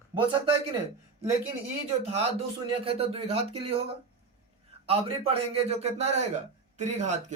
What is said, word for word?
बोल सकता है कि नहीं? लेकिन ई जो था दो शून्य है तो द्विघात के लिए होगा। अबरी पढ़ेंगे जो कितना रहेगा, त्रिघात के